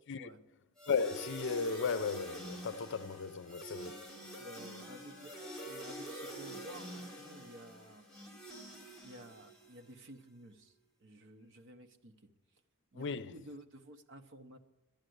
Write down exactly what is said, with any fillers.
Tu ouais, si, heu, ouais, ouais, ouais, tu as totalement raison, ouais, c'est vrai. Heu, avec et avec ce qu'on voit maintenant, il y a il y a il y a des fake news. Je je vais m'expliquer. Il y a beaucoup Oui. de de fausses informa